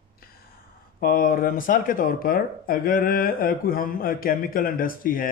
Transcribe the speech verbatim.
और मिसाल के तौर पर अगर कोई हम केमिकल इंडस्ट्री है